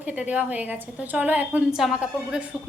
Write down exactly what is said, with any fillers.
খেতে দেওয়া হয়ে গেছে। তো চলো এখন জামা কাপড়গুলো শুকনো